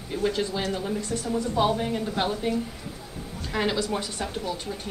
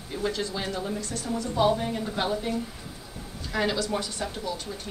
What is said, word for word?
which is when the limbic system was evolving and developing, and it was more susceptible to retain